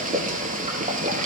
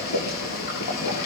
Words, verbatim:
(no speech)